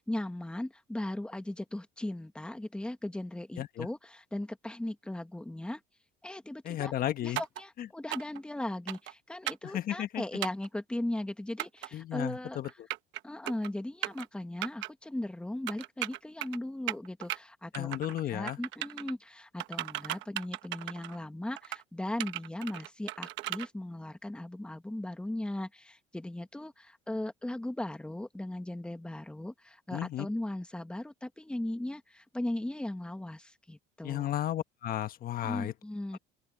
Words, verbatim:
nyaman, baru aja jatuh cinta gitu ya ke genre Ya itu ya. dan ke teknik lagunya, eh Eh, tiba-tiba ada lagi. besoknya udah ganti lagi. Kan itu capek ya ngikutinnya gitu. Jadi, Iya, eee betul betul. heeh, jadinya makanya aku cenderung balik lagi ke yang dulu gitu, atau Yang dulu enggak ya. mhm, atau enggak penyanyi-penyanyi yang lama dan dia masih aktif mengeluarkan album-album barunya. Jadinya tuh, eee, lagu baru dengan genre baru, eee, atau Mhm. nuansa baru tapi nyanyinya penyanyinya yang lawas gitu. Yang lawas, wah itu Mhm.